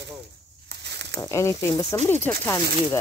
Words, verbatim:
or anything, but somebody took time to do that.